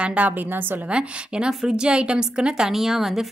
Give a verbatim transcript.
வேண்டாம் அப்படின்னு தான் சொல்லுவேன். ஏன்னா ஃப்ரிட்ஜ் ஐட்டம்ஸ்க்குன்னு தனியாக வந்து